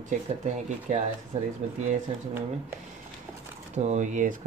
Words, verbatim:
Check करते हैं कि क्या एक्सेसरीज मिलती है इस सैमसंग में। तो ये इसका